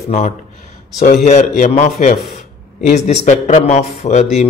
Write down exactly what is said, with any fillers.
not. So here m of f is the spectrum of uh, the